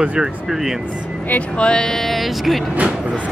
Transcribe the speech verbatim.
What was your experience? It was good. Was it